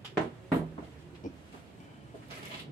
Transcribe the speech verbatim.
(no speech)